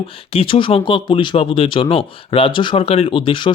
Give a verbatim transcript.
কিছু সংখ্যক পুলিশ বাবুদের জন্য রাজ্য সরকারের উদ্দেশ্য